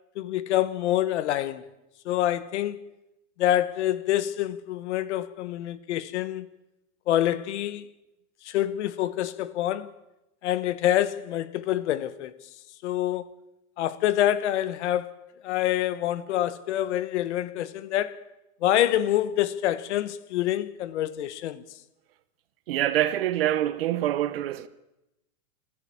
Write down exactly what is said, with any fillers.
to become more aligned. So I think that uh, this improvement of communication quality should be focused upon, and it has multiple benefits. So after that, I'll have I want to ask you a very relevant question, that why remove distractions during conversations? Yeah, definitely. I'm looking forward to res-